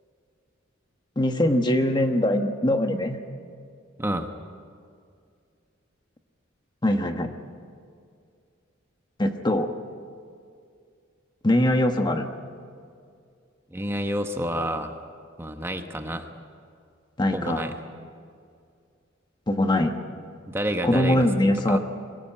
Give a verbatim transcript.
にせんじゅうねんだいのアニメ。うん。はいはいはい。えっと、恋愛要素がある。恋愛要素は、まあないかな。ないほぼない。か。ほぼない。誰が子供で誰が好きとも見れそう。か。